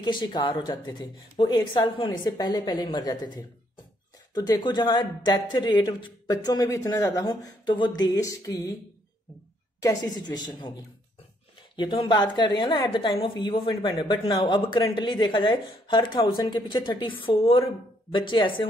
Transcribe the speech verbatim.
के शिकार हो जाते थे, वो एक साल होने से पहले पहले मर जाते थे। तो देखो जहां डेथ रेट बच्चों में भी इतना ज्यादा हो तो वो देश की कैसी सिचुएशन होगी। ये तो हम बात कर रहे हैं ना at the time of eve of independence, but now अब करंटली देखा जाए हर थाउजेंड के पीछे थर्टी फोर बच्चे ऐसे